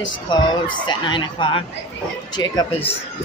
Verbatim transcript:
It's closed at nine o'clock. Jacob is